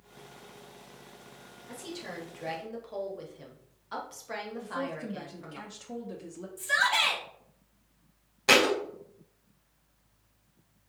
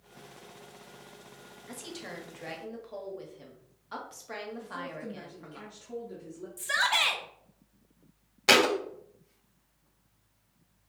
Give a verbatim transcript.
As he turned, dragging the pole with him, up sprang the fire again from the... catched hold of his lips. Stop it!